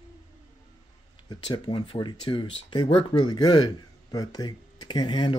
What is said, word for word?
the Tip one forty-twos. They work really good, but they can't handle